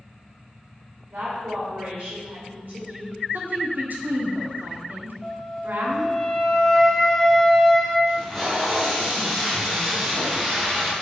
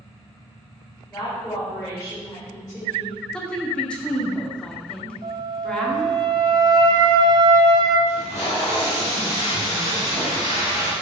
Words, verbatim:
That cooperation had continued. Something between both, I think. Brown?